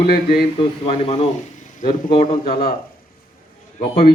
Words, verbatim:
జయంతోత్సవాన్ని మనం జరుపుకోవడం చాలా గొప్ప